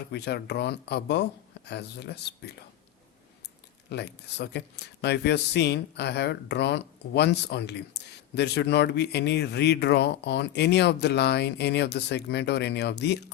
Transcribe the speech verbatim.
which are drawn above as well as below, like this. Okay, now if you have seen, I have drawn once only. There should not be any redraw on any of the line, any of the segment, or any of the